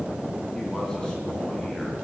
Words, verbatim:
He was a school leader.